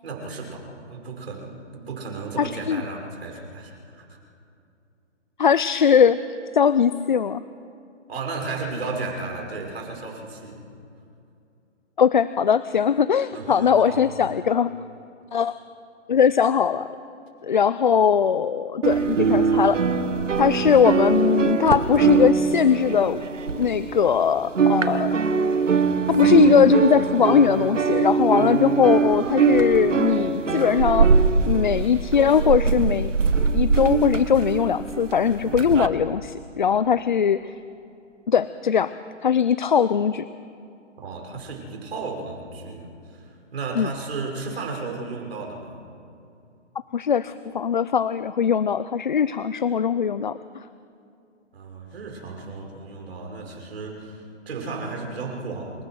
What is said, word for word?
那不是狗，不可能，不可能这么简单让我猜出来。它是削皮器吗哦，那还是比较简单的，对，它是削皮器。OK，好的，行，好，那我先想一个，呃，我先想好了，然后对，你就开始猜了。它是我们，它不是一个限制的，那个呃，它不是一个就是在厨房里面的东西。然后完了之后，它是你基本上每一天或者是每一周或者一周里面用两次，反正你是会用到的一个东西。然后它是，对，就这样，它是一套工具。哦，它是一套工具，那它是吃饭的时候会用到的吗？它不是在厨房的范围里面会用到的，它是日常生活中会用到的。嗯，日常生活中用到，那其实这个范围还是比较广的。